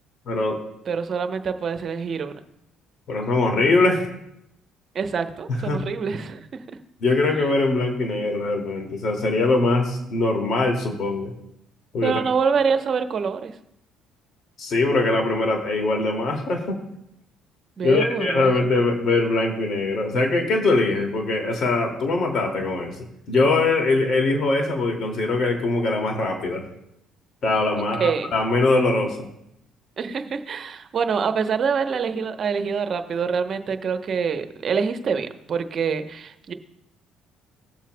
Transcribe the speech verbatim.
Pero, pero solamente puedes elegir una. pero son horribles. Exacto, son horribles. Yo creo que ver en blanco y negro realmente. O sea, sería lo más normal, supongo. Porque Pero no te- volverías a ver colores. sí, porque la primera es igual de mala. Yo elegiría Verbo, pues. realmente ver ver blanco y negro. O sea, ¿qué, qué tú eliges? Porque, o sea, tú me mataste con eso. Yo el- el- elijo esa porque considero que es como que la más rápida. O sea, la más, Ok. la menos dolorosa. Bueno, a pesar de haberla elegido, elegido rápido, realmente creo que elegiste bien, porque